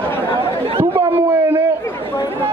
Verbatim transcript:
tuba mwene